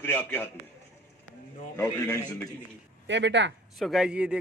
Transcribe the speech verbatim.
आपके हाथ में नौकरी नहीं जिंदगी। क्या बेटा? सो गाइस ये